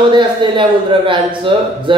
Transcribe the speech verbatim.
असलेल्या मूत्रकांचं